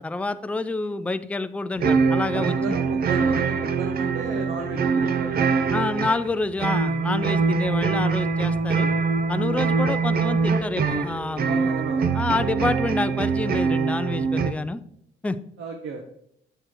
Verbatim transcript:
తర్వాత రోజు బయటికెళ్ళకూడదంటారు. అలాగా వచ్చింది. బుధన్ బుధవారం బుధనం అంటే నాన్ వెజ్ తినేవాళ్ళా? ఆ! నాలుగో రోజు ఆ! నాన్ వెజ్ తినేవాళ్ళు ఆ రోజు చేస్తారు. కనుమ రోజు కూడా కొంతమంది తింటారేమో. ఆహ్, అవునవును. ఆ డిపార్ట్‌మెంట్ నాకు పరిచయం లేదులెండి నాన్ వెజ్ పెద్దగాను. ఓకే.